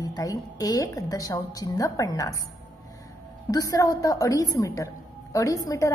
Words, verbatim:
लिहिता येईल एक दशांश चिन्ह पन्नास. दुसरं होतं अडीच मीटर. अडीच मीटर